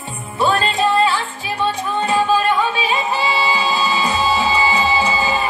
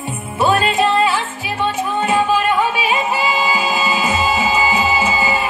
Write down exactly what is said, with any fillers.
বলে যায় আসছে বছর আবার হবে।